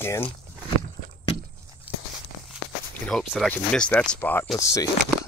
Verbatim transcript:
in in hopes that I can miss that spot. Let's see.